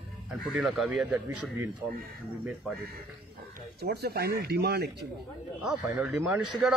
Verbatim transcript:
and put in a caveat that we should be informed and we made party to it. So what's the final demand actually? Our final demand is to get